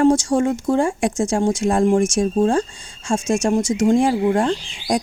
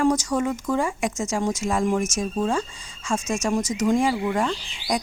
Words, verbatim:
চামচ হলুদ গুঁড়া, এক চা চামচ লাল মরিচের গুঁড়া, হাফ চা চামচ ধনিয়ার গুঁড়া, এক